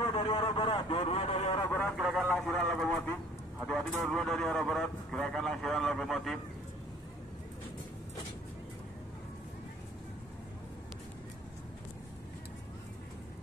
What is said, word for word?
Dari arah barat, dua-dua dari arah barat, gerakan langsiran lokomotif. Hati-hati dua-dua dari arah barat, gerakan langsiran lokomotif.